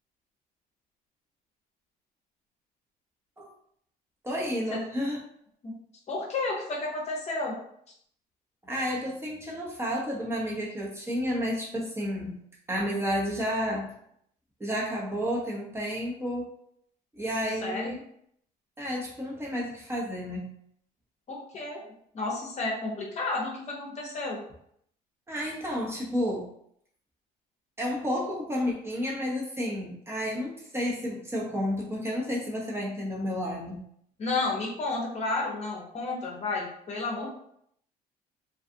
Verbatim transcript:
Tô indo. Por quê? O que foi que aconteceu? Ah, eu tô sentindo falta de uma amiga que eu tinha, mas, tipo assim, a amizade já, já acabou, tem um tempo. E Sério? aí, é, tipo, não tem mais o que fazer, né? Por quê? Nossa, isso é complicado. O que foi que aconteceu? Ah, então, tipo, é um pouco culpa minha, mas assim, ah, eu não sei se, se eu conto, porque eu não sei se você vai entender o meu lado. Não, me conta, claro. Não, conta, vai. Pelo amor.